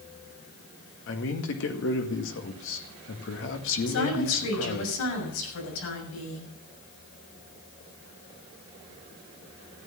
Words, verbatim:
I mean to get rid of these hopes, and perhaps you may be surprised. Silent Screecher was silenced for the time being.